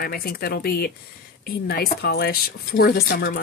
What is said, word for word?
I think that'll be a nice polish for the summer months.